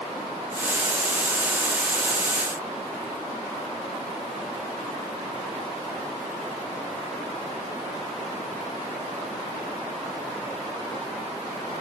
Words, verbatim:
(no speech)